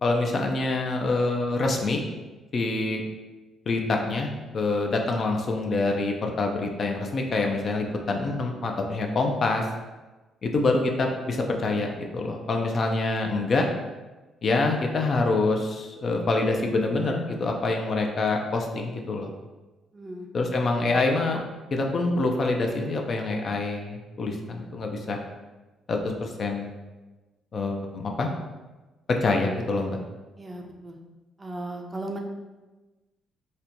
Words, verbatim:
Kalau misalnya, eee, resmi si beritanya, eee, datang langsung dari portal berita yang resmi kayak misalnya Liputan enam atau misalnya Kompas, itu baru kita bisa percaya gitu loh. Kalau misalnya enggak, ya kita harus, eee, validasi bener-bener gitu apa yang mereka posting gitu loh. Mmm. Terus emang A I mah kita pun perlu validasi sih apa yang A I tuliskan itu nggak bisa seratus persen, eee, apa, percaya gitu loh, Mbak. Iya betul, eee, kalau men